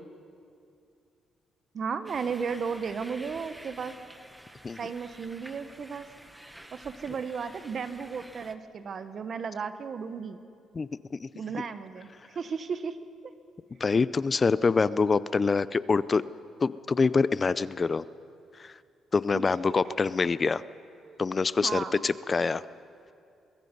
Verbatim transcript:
हाँ manager door देगा मुझे, वो उसके पास टाइम मशीन भी है उसके पास, और सबसे बड़ी बात है बैम्बू कॉप्टर है उसके पास जो मैं लगा के उड़ूंगी। उड़ना है मुझे। भाई तुम सर पे बैम्बू कॉप्टर लगा के उड़ तो तु, तुम एक बार इमेजिन करो, तुमने बैम्बू कॉप्टर मिल गया, तुमने उसको सर पे हाँ चिपकाया,